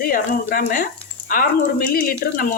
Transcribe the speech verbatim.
இரநூறு கிராமு அறுநூறு milli litre நம்ம